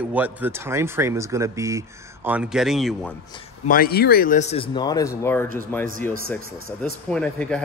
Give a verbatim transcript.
what the time frame is going to be on getting you one. My E-rate list is not as large as my Z oh six list. At this point, I think I have